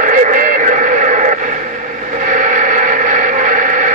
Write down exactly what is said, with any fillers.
(no speech)